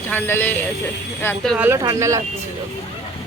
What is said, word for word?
ঠান্ডা লেগে গেছে, রাতে ভালো ঠান্ডা লাগছিল।